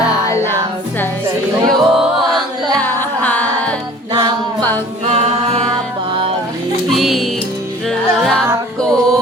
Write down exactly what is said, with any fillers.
Alam sa'yo ang lahat ng pag-ibig. Hirap ko